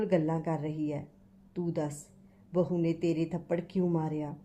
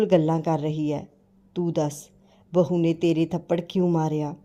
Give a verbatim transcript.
ਗੱਲਾਂ ਕਰ ਰਹੀ ਹੈ। ਤੂੰ ਦੱਸ, ਬਹੂ ਨੇ ਤੇਰੇ ਥੱਪੜ ਕਿਉਂ ਮਾਰਿਆ?